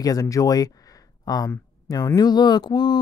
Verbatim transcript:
you guys enjoy. Um, you know, new look, woo!